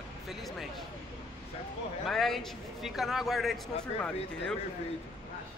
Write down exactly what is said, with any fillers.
felizmente. Certo, correto. Mas a gente fica no aguardo aí desconfirmado, tá perfeito, entendeu? Tá perfeito.